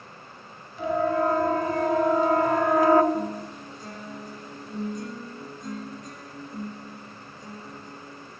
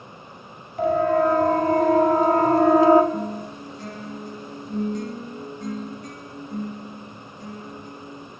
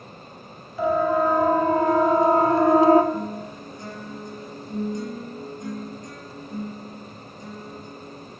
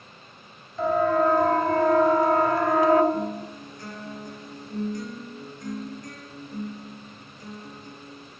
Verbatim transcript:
(no speech)